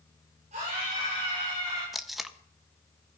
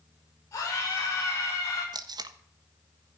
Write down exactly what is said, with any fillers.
(no speech)